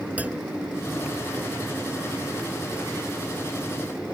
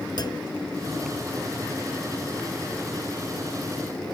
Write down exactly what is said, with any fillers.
(no speech)